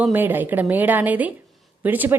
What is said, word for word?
మేడ, ఇక్కడ మేడ అనేది విడిచిపెట్టి